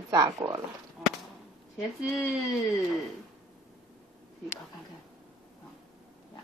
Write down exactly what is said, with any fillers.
炸过了。哦，茄子，自己烤看看。好，这样。